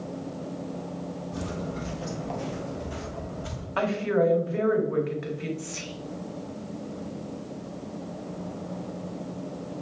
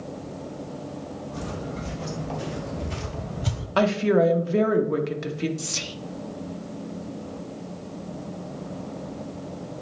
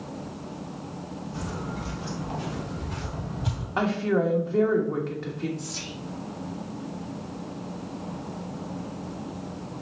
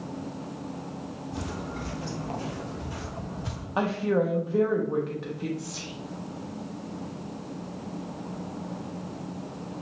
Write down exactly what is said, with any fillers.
I fear I am very wicked to feel sea.